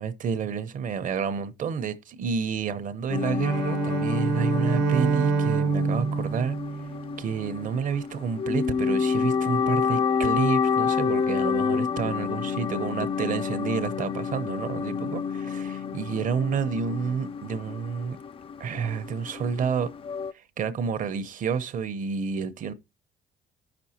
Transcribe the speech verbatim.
Este, la violencia me, me agrada un montón, de hecho. Y hablando de la guerra, también hay una peli que me acabo de acordar que no me la he visto completa, pero sí he visto un par de clips, no sé, porque a lo mejor estaba en algún sitio con una tela encendida y la estaba pasando, ¿no? Tipo, y era una de un, de un, ah, de un soldado que era como religioso y el tío,